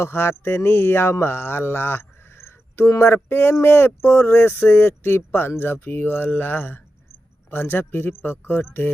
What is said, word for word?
হাতনি আমালা তোমার প্রেমে পড়েছে একটি পাঞ্জাবিওয়ালা পাঞ্জাবির পকেটে